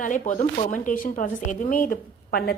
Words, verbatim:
போதும். Fermentation process எதுவுமே இது பண்ண